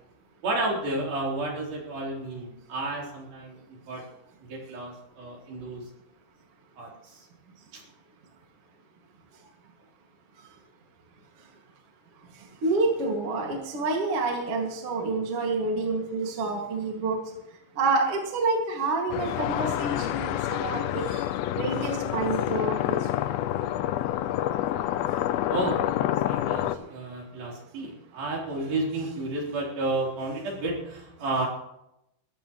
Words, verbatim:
What out there? Uh, what does it all mean? I sometimes got get lost uh, in those thoughts. Me too. Uh, It's why I also enjoy reading philosophy books. Uh, it's like having a conversation with someone with the greatest mind throughout history. Oh, philo- uh, philosophy. I've always been curious, but uh, found it a bit uh,